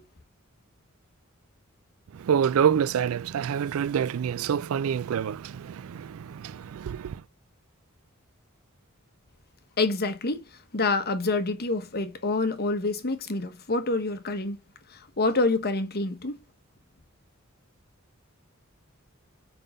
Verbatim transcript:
Oh, Douglas Adams. I haven't read that in years. So funny and clever. Exactly. The absurdity of it all always makes me laugh. What are your current what are you currently into?